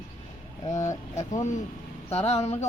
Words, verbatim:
এখন তারা আমাকে